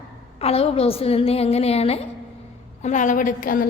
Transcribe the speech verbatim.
അളവ് ബ്ലൗസിൽ നിന്ന് എങ്ങനെയാണ് നമ്മൾ അളവെടുക്കുക എന്നുള്ള